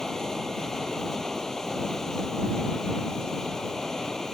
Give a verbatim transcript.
(no speech)